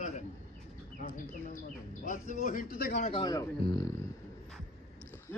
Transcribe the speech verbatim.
ਬਸ ਉਹ ਹਿੰਟ ਤੇ ਖਾਣਾ ਖਾ ਜਾਓ।